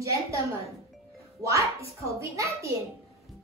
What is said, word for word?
Gentlemen, what is COVID nineteen?